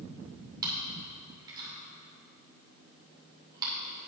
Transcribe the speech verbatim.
(no speech)